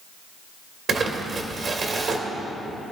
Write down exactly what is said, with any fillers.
(no speech)